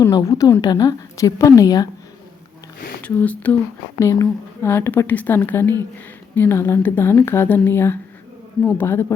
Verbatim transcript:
నవ్వుతూ ఉంటానా? చెప్పన్నయ్యా. చూస్తూ నేను ఆట పట్టిస్తాను, కానీ నేను అలాంటి దాన్ని కాదన్నయ్యా. నువ్వు బాధపడ